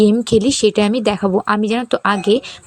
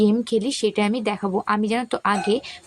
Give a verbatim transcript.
Game খেলি সেটা আমি দেখাবো। আমি জানো তো আগে